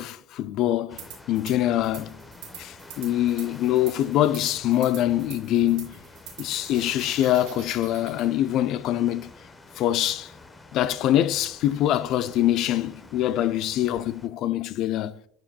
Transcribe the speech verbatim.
football in general. We know football is more than a game. It's a social, cultural, and even economic force that connects people across the nation, whereby you see of people coming together.